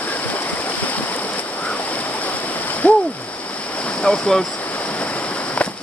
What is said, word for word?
Woo! That was close.